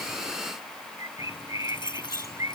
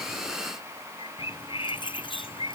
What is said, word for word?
(no speech)